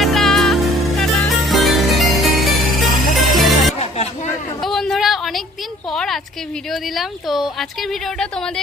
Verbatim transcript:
বন্ধুরা অনেকদিন পর আজকে ভিডিও দিলাম, তো আজকের ভিডিওটা তোমাদের